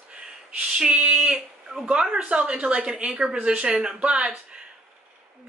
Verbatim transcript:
She got herself into like an anchor position, but